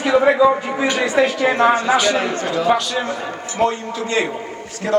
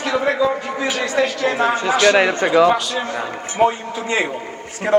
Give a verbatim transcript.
Wszystkiego dobrego, dziękuję, że jesteście na naszym, waszym, moim turnieju.